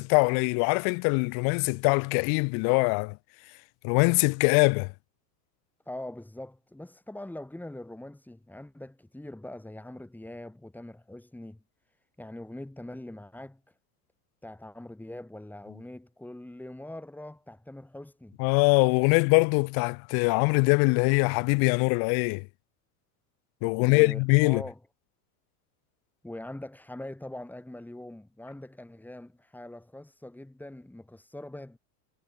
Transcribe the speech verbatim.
بتاعه قليل، وعارف انت الرومانسي بتاعه الكئيب اللي هو يعني رومانسي بكآبة. اه بالظبط. بس طبعا لو جينا للرومانسي عندك كتير بقى زي عمرو دياب وتامر حسني. يعني أغنية تملي معاك بتاعت عمرو دياب، ولا أغنية كل مرة بتاعت تامر حسني. اه، واغنية برضو بتاعت عمرو دياب اللي هي حبيبي يا نور العين، الاغنية دي و جميلة. اه وعندك حماية طبعا أجمل يوم، وعندك أنغام حالة خاصة جدا مكسرة بيها